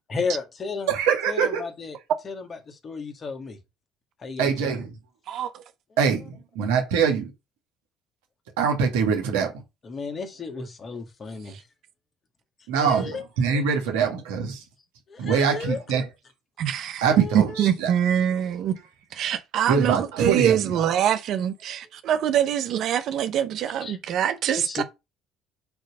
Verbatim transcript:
Harold, tell them, tell them about that. Tell them about the story you told me. How you hey, Jay. Hey, when I tell you, I don't think they ready for that one. Man, that shit was so funny. No, they ain't ready for that one because the way I keep that, I be the whole shit out. I know who that is laughing. I know who that is laughing like that, but y'all got to stop.